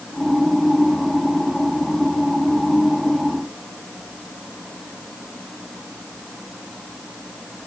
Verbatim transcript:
(no speech)